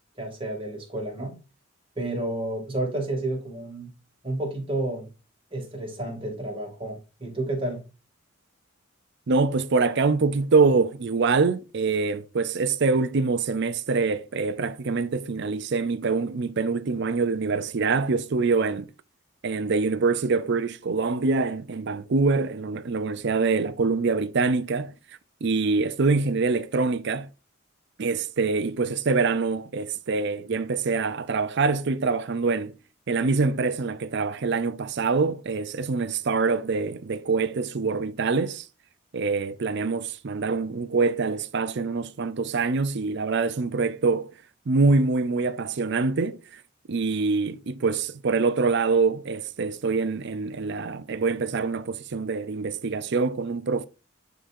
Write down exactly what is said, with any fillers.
ya sea de la escuela, ¿no? Pero pues ahorita sí ha sido como un, un poquito estresante el trabajo. ¿Y tú qué tal? No, pues por acá un poquito igual, eh, pues este último semestre eh, prácticamente finalicé mi, peun- mi penúltimo año de universidad. Yo estudio en, en the University of British Columbia, en, en Vancouver, en la, en la Universidad de la Columbia Británica, y estudio ingeniería electrónica. Este, y pues este verano este, ya empecé a, a trabajar. Estoy trabajando en, en la misma empresa en la que trabajé el año pasado. Es, es una startup de, de cohetes suborbitales. Eh, planeamos mandar un, un cohete al espacio en unos cuantos años y la verdad es un proyecto muy, muy, muy apasionante. Y, y pues por el otro lado, este, estoy en, en, en la, eh, voy a empezar una posición de, de investigación con un, prof-